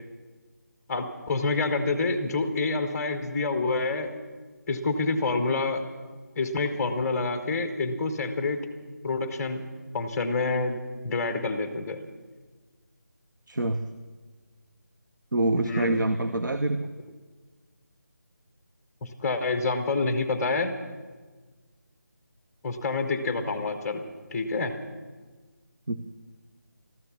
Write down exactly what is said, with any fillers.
अब उसमें क्या करते थे, जो ए अल्फा एक्स दिया हुआ है इसको किसी फॉर्मूला, इसमें एक फॉर्मूला लगा के इनको सेपरेट प्रोडक्शन फंक्शन में डिवाइड कर लेते थे। अच्छा, तो उसका एग्जांपल पता है तेरे को? उसका एग्जांपल नहीं पता है, उसका मैं देख के बताऊंगा। चल ठीक है।